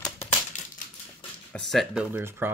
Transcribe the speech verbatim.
a set builder's project.